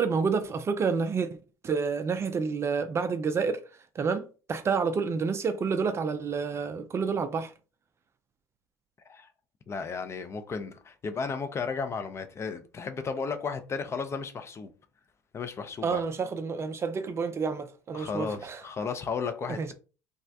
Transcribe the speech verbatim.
موجودة في أفريقيا ناحية ناحية ال... بعد الجزائر. تمام، تحتها على طول إندونيسيا. كل دولت على ال... كل دول على البحر. لا يعني ممكن، يبقى انا ممكن اراجع معلوماتي. أه، تحب طب اقول لك واحد تاني؟ خلاص ده مش محسوب، ده مش محسوب اه انا بقى. مش هاخد الن- مش هديك البوينت دي عامة، انا مش موافق. خلاص خلاص هقول لك واحد. ماشي.